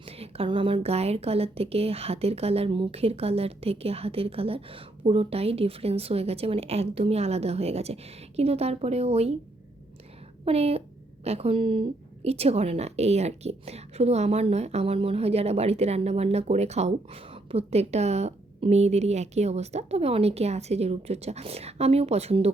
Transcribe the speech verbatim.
কারণ আমার গায়ের কালার থেকে হাতের কালার, মুখের কালার থেকে হাতের কালার পুরোটাই ডিফারেন্স হয়ে গেছে, মানে একদমই আলাদা হয়ে গেছে। কিন্তু তারপরে ওই মানে এখন ইচ্ছে করে না, এই আর কি। শুধু আমার নয়, আমার মনে হয় যারা বাড়িতে রান্না বান্না করে খাও প্রত্যেকটা মেয়েদেরই একই অবস্থা। তবে অনেকে আছে যে রূপচর্চা, আমিও পছন্দ